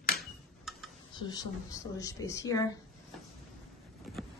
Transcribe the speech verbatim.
So there's some storage space here.